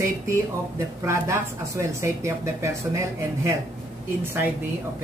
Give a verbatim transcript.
safety of the products as well, safety of the personnel and health inside the operation.